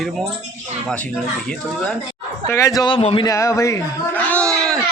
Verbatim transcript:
માસી જોડે જઈએ થોડી વાર. તો ગાઈસ જો મમ્મીને આવ્યા ભાઈ